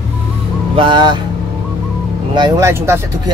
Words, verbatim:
Và ngày hôm nay chúng ta sẽ thực hiện